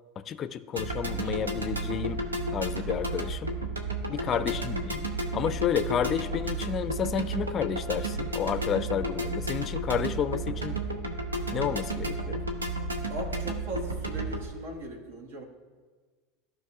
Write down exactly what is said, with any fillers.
açık açık konuşamayabileceğim tarzı bir arkadaşım. Bir kardeşim diyeyim. Ama şöyle, kardeş benim için hani mesela sen kime kardeş dersin o arkadaşlar grubunda? Senin için kardeş olması için ne olması gerekiyor? Abi çok fazla süre geçirmem gerekiyor. Önce